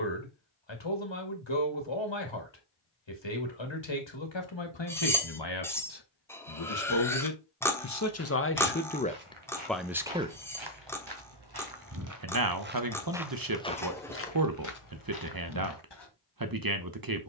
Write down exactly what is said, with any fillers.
word, I told them I would go with all my heart if they would undertake to look after my plantation in my absence, and would dispose of it to such as I should direct if I miscarried. And now, having plundered the ship of what was portable and fit to hand out, I began with the cable.